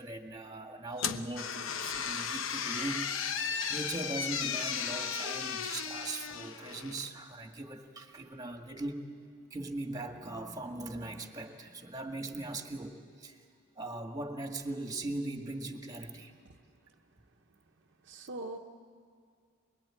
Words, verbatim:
and uh, now remote sitting in a big big room. Nature doesn't demand a lot of time; it just asks for presence. When I give it even a little, it gives me back uh, far more than I expect. So that makes me ask you, uh, what natural scenery brings you clarity? So